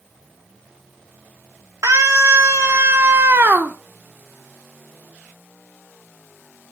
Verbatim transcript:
(no speech)